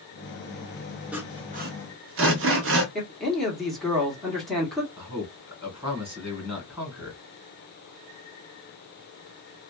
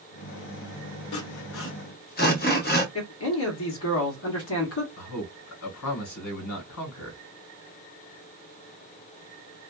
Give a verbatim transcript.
If any of these girls understand cook- a hope, a promise that they would not conquer.